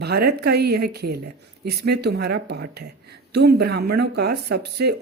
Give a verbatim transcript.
भारत का ही यह खेल है, इसमें तुम्हारा पाठ है। तुम ब्राह्मणों का सबसे